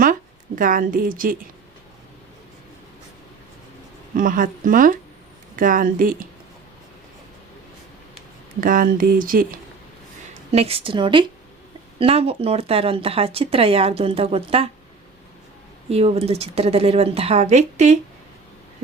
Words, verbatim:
Gandhiji, Mahatma Gandhi, Gandhiji. Next ನೋಡಿ, ನಾವು ನೋಡ್ತಾ ಇರುವಂತಹ ಚಿತ್ರ ಯಾರ್ದು ಅಂತ ಗೊತ್ತಾ? ಈ ಒಂದು ಚಿತ್ರದಲ್ಲಿರುವಂತಹ ವ್ಯಕ್ತಿ